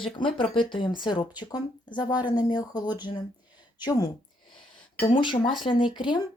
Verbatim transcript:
Ми пропитуємо сиропчиком, завареним і охолодженим. Чому? Тому що масляний крем